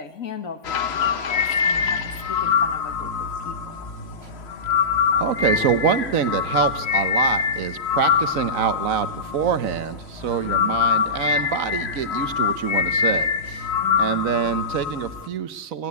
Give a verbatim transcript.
handle things like this and you have to speak in front of a group of people. Okay, so one thing that helps a lot is practicing out loud beforehand so your mind and body get used to what you want to say. And then taking a few slow